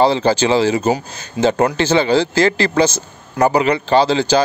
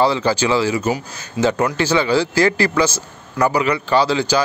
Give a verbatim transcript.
காதல் காட்சிகளாக இருக்கும். இந்த டுவெண்ட்டிஸில் தேர்ட்டி ப்ளஸ் நபர்கள் காதலிச்சா